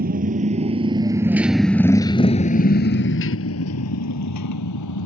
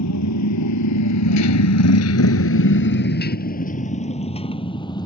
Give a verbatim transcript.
(no speech)